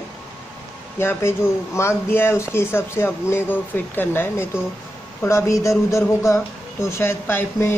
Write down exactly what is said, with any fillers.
यहाँ पे जो मार्क दिया है उसके हिसाब से अपने को फिट करना है, नहीं तो थोड़ा भी इधर उधर होगा तो शायद पाइप में